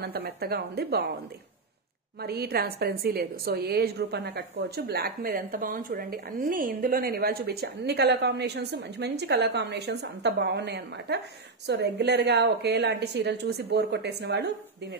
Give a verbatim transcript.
అంత మెత్తగా ఉంది, బాగుంది, మరీ ట్రాన్స్పరెన్సీ లేదు. సో ఏజ్ గ్రూప్ అన్న కట్టుకోవచ్చు. బ్లాక్ మీద ఎంత బాగుంది చూడండి. అన్ని ఇందులో నేను ఇవాళ చూపించి అన్ని కలర్ కాంబినేషన్స్ మంచి మంచి కలర్ కాంబినేషన్స్ అంత బాగున్నాయి అనమాట. సో రెగ్యులర్ గా ఒకేలాంటి చీరలు చూసి బోర్ కొట్టేసిన వాళ్ళు దీన్ని